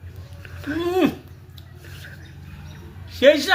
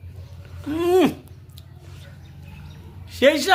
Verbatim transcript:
সেই